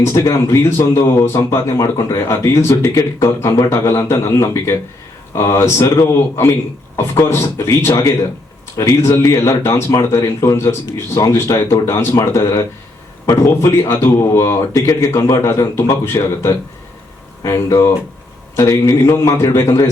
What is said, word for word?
Instagram reels ಒಂದು ಸಂಪಾದನೆ ಮಾಡ್ಕೊಂಡ್ರೆ ಆ ರೀಲ್ಸ್ ಟಿಕೆಟ್ ಕನ್ವರ್ಟ್ ಆಗಲ್ಲ ಅಂತ ನನ್ನ ನಂಬಿಕೆ. Sir I mean of course reach ಆಗಿದೆ, ರೀಲ್ಸ್ ಅಲ್ಲಿ ಎಲ್ಲರೂ ಡಾನ್ಸ್ ಮಾಡ್ತಾರೆ, ಇನ್ಫ್ಲೂಯೆನ್ಸರ್ಸ್ ಸಾಂಗ್ಸ್ ಇಷ್ಟ ಆಯ್ತು ಡಾನ್ಸ್ ಮಾಡ್ತಾ ಇದ್ದಾರೆ, ಬಟ್ ಹೋಪ್ಫುಲಿ ಅದು ಟಿಕೆಟ್ಗೆ ಕನ್ವರ್ಟ್ ಆದರೆ ತುಂಬಾ ಖುಷಿ ಆಗುತ್ತೆ. ಅಂಡ್ ಅದೇ ಇನ್ನೊಂದು ಮಾತು ಹೇಳ್ಬೇಕಂದ್ರೆ